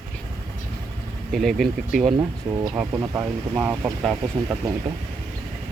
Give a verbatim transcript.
eleven fifty-one na. So hapon na tayo dito makapagtapos ng tatlong ito.